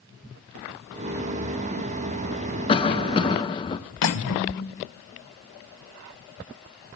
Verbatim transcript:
(no speech)